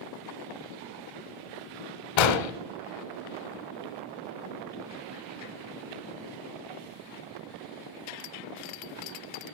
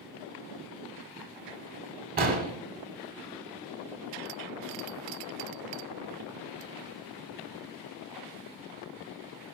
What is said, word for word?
(no speech)